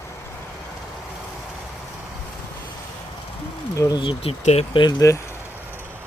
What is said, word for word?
Gördüğünüz gibi dipte, belde